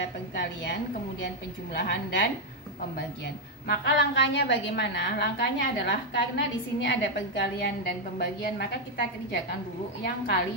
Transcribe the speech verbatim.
Pengkalian, kemudian penjumlahan dan pembagian. Maka langkahnya bagaimana? Langkahnya adalah karena di sini ada pengkalian dan pembagian, maka kita kerjakan dulu yang kali